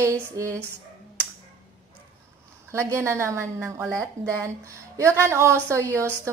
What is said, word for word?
is lagyan na naman ng ulit. Then, you can also use